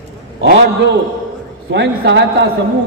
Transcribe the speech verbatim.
और जो स्वयं सहायता समूह